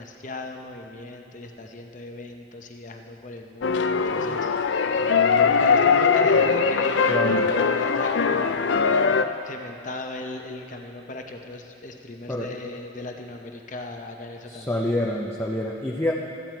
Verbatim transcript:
demasiado movimiento y está haciendo eventos y viajando por el mundo. Entonces, cementado el, el camino para que otros streamers de, de Latinoamérica hagan eso también. Salieran, salieran. Y fíjate,